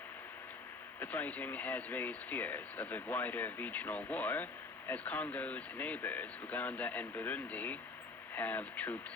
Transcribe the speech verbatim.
The fighting has raised fears of a wider regional war, as Congo's neighbors, Uganda and Burundi, have troops